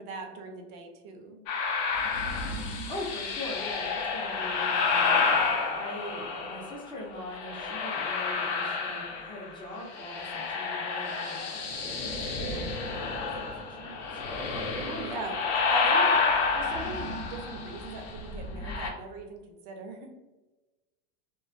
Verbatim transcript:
that during the day too. Oh, for sure, yeah. That's gonna be my my sister-in-law, you know, she went there because she had a job loss and she really wanted to exercise and such. Oh yeah, I think there's so many different reasons that people get married that I never even consider.